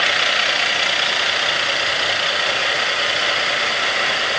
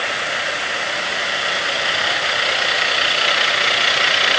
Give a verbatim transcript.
(no speech)